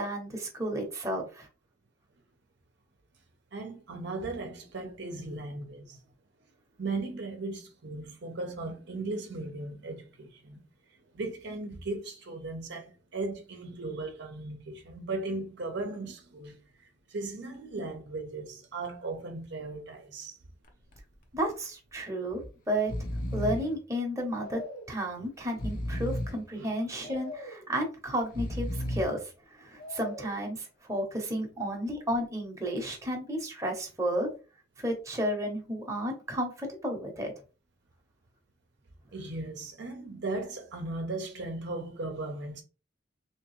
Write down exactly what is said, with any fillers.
than the school itself. And another aspect is language. Many private schools focus on English medium education, which can give students an edge in global communication. But in government school, regional languages are often prioritized. That's true, but learning in the mother tongue can improve comprehension and cognitive skills. Sometimes focusing only on English can be stressful for children who aren't comfortable with it. Yes, and that's another strength of governments.